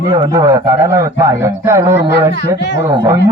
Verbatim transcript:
வந்து கடலை வச்சா எக்ஸ்ட்ரா இன்னொரு மூணு அடி சேர்த்து போடுவோம்.